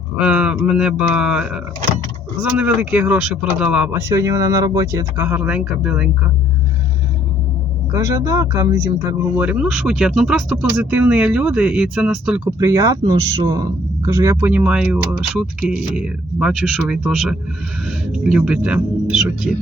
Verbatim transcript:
мене б за невеликі гроші продала б. А сьогодні вона на роботі така гарненька, біленька. Каже, да, ми з ним так говоримо. Ну, шутять, ну просто позитивні люди, і це настільки приємно, що, кажу, я розумію шутки і бачу, що ви теж любите шутити.